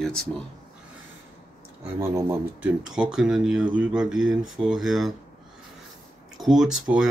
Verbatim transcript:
Jetzt mal einmal noch mal mit dem Trockenen hier rüber gehen vorher. Kurz vorher